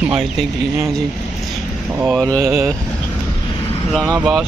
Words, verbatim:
माइतें की हैं जी। और राना बास